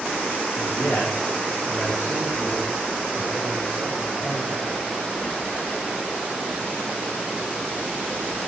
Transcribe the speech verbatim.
Yet, what I think is,